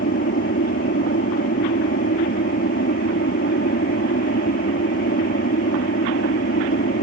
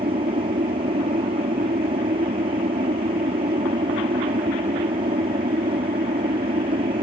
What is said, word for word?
(no speech)